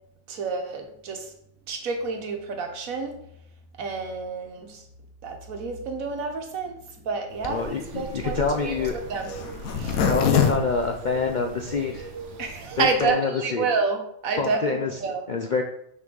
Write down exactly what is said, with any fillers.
to just strictly do production, and that's what he's been doing ever since. But yeah, well, you, you can tell me you, tell me you're not a, a fan of The Seat. Big I fan definitely of The Seat. will. I Bumped definitely in is, will. And it's very